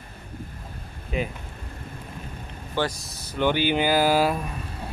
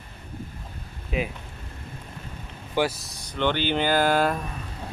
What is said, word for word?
Okay, first lori punya